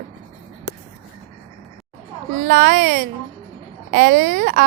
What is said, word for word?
lion, L